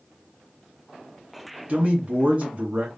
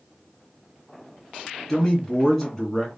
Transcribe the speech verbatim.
Dummy boards of directors.